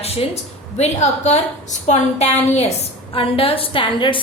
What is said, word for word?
reactions will occur spontaneous under standard